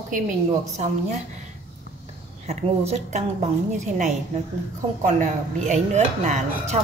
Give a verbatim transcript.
Khi mình luộc xong nhá, hạt ngô rất căng bóng như thế này, nó không còn là bị ấy nữa mà trong